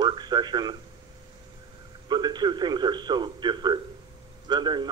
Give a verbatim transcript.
work session, but the two things are so different that they're not